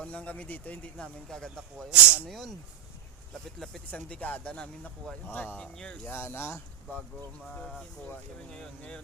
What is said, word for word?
lang kami dito, hindi namin kagad nakuha yun. Ano yun? Lapit-lapit isang dekada namin nakuha yun. thirteen years. Yan ha. Bago makuha yun. Ngayon, ngayon.